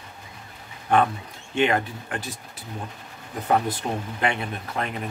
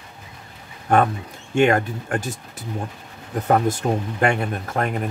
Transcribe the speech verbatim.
Um, yeah, I didn't. I just didn't want the thunderstorm banging and clanging.